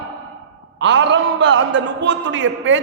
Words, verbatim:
ஆரம்ப அந்த நுபுவத்துடைய பேச்சு